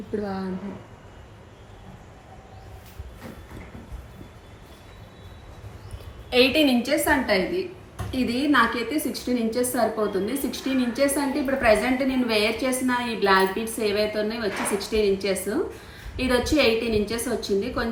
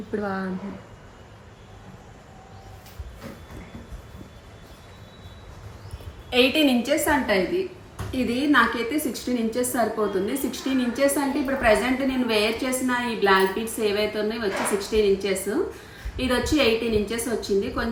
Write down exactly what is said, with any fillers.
ఇప్పుడు eighteen inches అంట ఇది ఇది నాకైతే సిక్స్టీన్ ఇంచెస్ సరిపోతుంది. సిక్స్టీన్ ఇంచెస్ అంటే ఇప్పుడు ప్రెసెంట్ నేను వేర్ చేసిన ఈ బ్లాక్ బీడ్స్ ఏవైతే ఉన్నాయో వచ్చి సిక్స్టీన్ ఇంచెస్, ఇది వచ్చి ఎయిటీన్ ఇంచెస్ వచ్చింది. కొంచెం